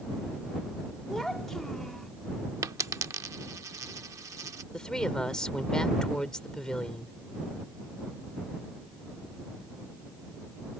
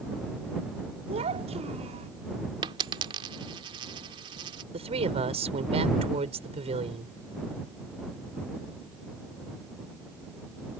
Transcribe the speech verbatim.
The three of us went back towards the pavilion.